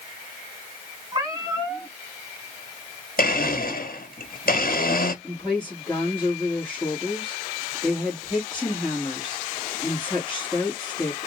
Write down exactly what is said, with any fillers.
In place of guns over their shoulders, they had picks and hammers and such stout sticks